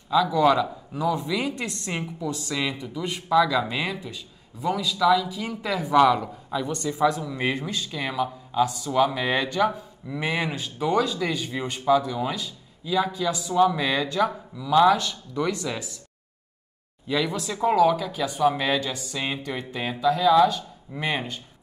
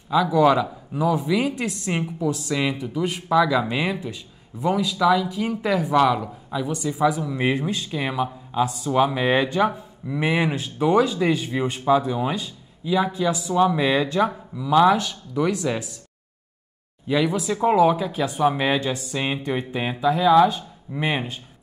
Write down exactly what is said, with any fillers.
Agora, noventa e cinco por cento dos pagamentos vão estar em que intervalo? Aí você faz o mesmo esquema, a sua média menos dois desvios padrões e aqui a sua média mais dois S. E aí você coloca que a sua média é cento e oitenta reais menos